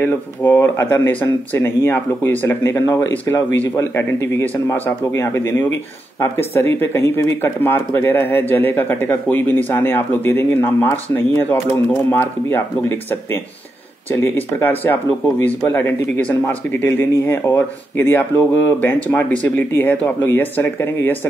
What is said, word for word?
For other nation से नहीं है, आप लोग को ये सेलेक्ट नहीं करना होगा। इसके अलावा विजिबल आइडेंटिफिकेशन मार्क्स आप लोग को यहाँ पे देनी होगी। आपके शरीर पे कहीं पे भी कट मार्क वगैरह है, जले का कटे का कोई भी निशान है, आप लोग दे देंगे। ना मार्क्स नहीं है तो आप लोग नो मार्क भी आप लोग लिख सकते हैं। चलिए, इस प्रकार से आप लोग को विजिबल आइडेंटिफिकेशन मार्क्स की डिटेल देनी है। और यदि आप लोग बेंच मार्क डिसेबिलिटी है तो आप लोग यस सेलेक्ट करेंगे। यस